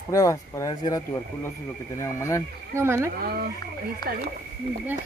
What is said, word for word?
pruebas para ver si era tuberculosis lo que tenía Manuel. No, Manuel. Oh, ahí está bien. Ya.